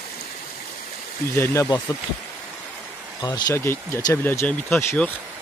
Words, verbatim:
üzerine basıp karşıya ge geçebileceğim bir taş yok.